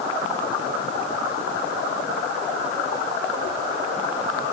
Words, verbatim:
(no speech)